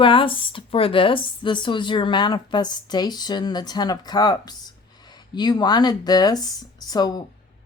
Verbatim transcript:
You asked for this. This was your manifestation, the Ten of Cups. You wanted this, so